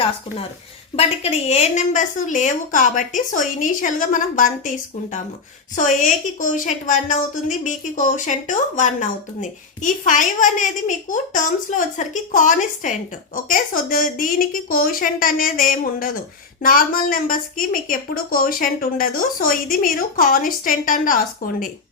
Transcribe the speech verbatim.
రాసుకున్నారు. బట్ ఇక్కడ ఏ నెంబర్స్ లేవు కాబట్టి సో ఇనీషియల్గా మనం వన్ తీసుకుంటాము. సో ఏకి కోషెంట్ వన్ అవుతుంది, బికి కోషెంట్ వన్ అవుతుంది. ఈ ఫైవ్ అనేది మీకు టర్మ్స్లో వచ్చేసరికి కాన్స్టెంట్. ఓకే, సో దీనికి కోషెంట్ అనేది ఏమి ఉండదు. నార్మల్ నెంబర్స్కి మీకు ఎప్పుడు కోషెంట్ ఉండదు. సో ఇది మీరు కాన్స్టెంట్ అని రాసుకోండి.